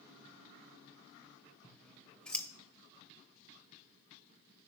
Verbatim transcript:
(no speech)